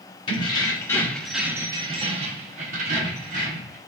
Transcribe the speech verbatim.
(no speech)